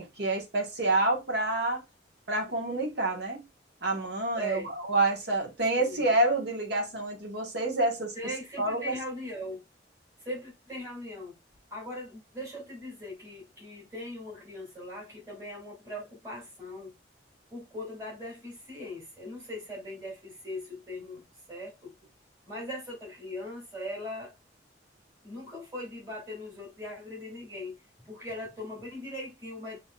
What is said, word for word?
que é especial para para comunicar, né? A mãe, é. ou, ou essa, tem esse elo de ligação entre vocês e essas tem, psicólogas? Sempre tem reunião, sempre tem reunião. Agora, deixa eu te dizer que, que tem uma criança lá que também é uma preocupação por conta da deficiência. Eu não sei se é bem deficiência o termo certo, mas essa outra criança, ela nunca foi de bater nos outros e agredir ninguém, porque ela toma bem direitinho o